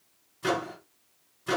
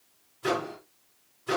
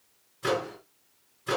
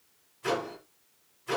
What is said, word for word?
(no speech)